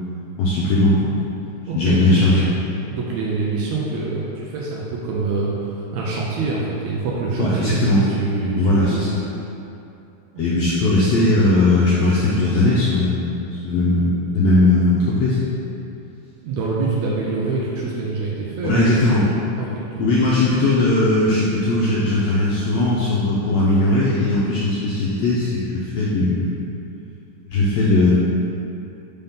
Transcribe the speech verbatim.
en supplément, quoi. OK, J'aime bien chercher. donc les les missions que que tu fais, c'est un peu comme, heu, un chantier, en fait et une fois que le Ouais, chantier est fait, exactement. tu tu Voilà, c'est ça. Et je peux rester, euh, je peux rester plusieurs années sur, sur le même- la même euh, entreprise. dans le but d'améliorer quelque chose qui a déjà été fait Voilà, ou exactement. OK. Oui, moi, je suis plutôt de, je suis plutôt, j'ai- j'interviens souvent sur, pour améliorer. Et en plus, j'ai une spécialité, c'est que je fais du, je fais de,